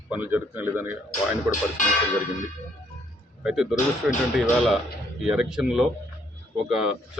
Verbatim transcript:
పనులు జరుగుతున్నా లేదని ఆయన కూడా పరిశీలించడం జరిగింది. అయితే దురదృష్టం ఏంటంటే ఇవాళ ఈ ఎలక్షన్లో ఒక